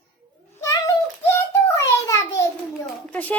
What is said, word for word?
তো সে